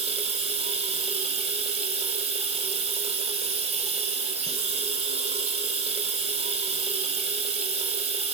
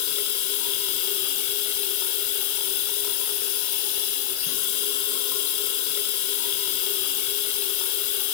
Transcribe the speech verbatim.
(no speech)